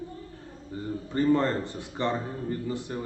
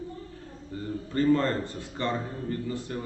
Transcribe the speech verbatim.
Приймаються скарги від населення.